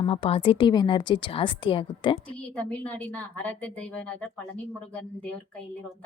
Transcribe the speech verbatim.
ನಮ್ಮ positive energy ಜಾಸ್ತಿ ಆಗುತ್ತೆ. ಇಲ್ಲಿ ತಮಿಳುನಾಡಿನ ಆರಾಧ್ಯ ದೈವನಾದ ಪಳನಿ ಮುರುಗನ್ ದೇವ್ರ ಕೈಲಿರುವಂತ